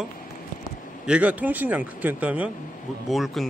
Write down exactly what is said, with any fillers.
얘가 통신량 극혐 따면 뭐, 뭘 끝나?